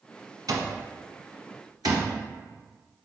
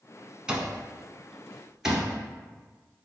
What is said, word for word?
(no speech)